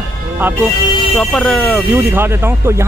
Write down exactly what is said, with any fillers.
आपको proper view दिखा देता हूँ। तो यहाँ